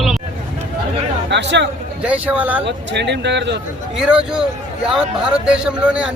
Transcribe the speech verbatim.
జై శివలాల్. ఈ రోజు యావత్ భారతదేశంలోనే